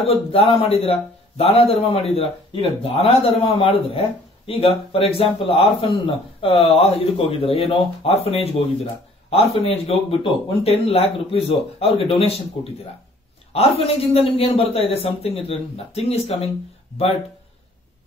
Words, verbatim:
ದಾನ ಮಾಡಿದಿರಾ, ದಾನ ಧರ್ಮ ಮಾಡಿದಿರಾ. ಈಗ ದಾನ ಧರ್ಮ ಮಾಡಿದ್ರೆ ಈಗ ಫಾರ್ ಎಕ್ಸಾಂಪಲ್ ಆರ್ಫನ್ ಇದಕ್ಕೆ ಹೋಗಿದ್ದೀರಾ, ಏನೋ ಆರ್ಫನೇಜ್ಗೆ ಹೋಗಿದ್ದೀರಾ. ಆರ್ಫನೇಜ್ಗೆ ಹೋಗ್ಬಿಟ್ಟು ಒಂದ್ ಟೆನ್ ಲ್ಯಾಕ್ ರುಪೀಸ್ ಅವ್ರಿಗೆ ಡೊನೇಷನ್ ಕೊಟ್ಟಿದ್ದೀರಾ. ಆರ್ಫನೇಜ್ ಇಂದ ನಿಮ್ಗೆ ಏನ್ ಬರ್ತಾ ಇದೆ? Something it nothing is coming. But